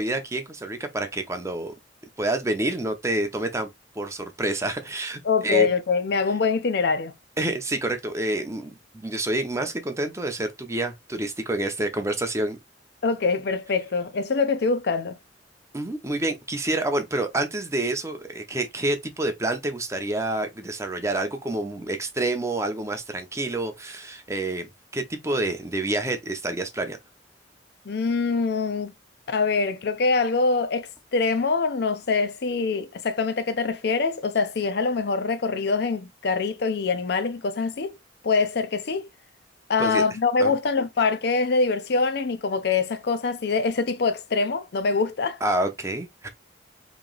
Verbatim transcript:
vida aquí en Costa Rica para que cuando puedas venir no te tome tan por sorpresa. Ok, Eh, ok, me hago un buen itinerario. sí, correcto. Eh, mm, estoy más que contento de ser tu guía turístico en esta conversación. Ok, perfecto. Eso es lo que estoy buscando. Ujú, muy bien, quisiera, ah, bueno, pero antes de eso, eh, ¿qué, qué tipo de plan te gustaría desarrollar? ¿Algo como extremo, algo más tranquilo? Eh, ¿qué tipo de, de viaje estarías planeando? Mm, a ver, creo que algo extremo, no sé si exactamente a qué te refieres. O sea, si es a lo mejor recorridos en carritos y animales y cosas así, puede ser que sí. Ah, Consciente. no me Ah, gustan los parques de diversiones ni como que esas cosas así de ese tipo de extremo, no me gusta. ah, ok.